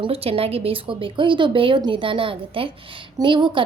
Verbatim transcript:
ಚೆನ್ನಾಗಿ ಬೇಯಿಸ್ಕೋಬೇಕು. ಇದು ಬೇಯೋದು ನಿಧಾನ ಆಗುತ್ತೆ. ನೀವು